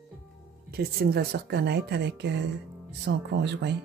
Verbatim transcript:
Christine va se reconnaître avec euh, son conjoint.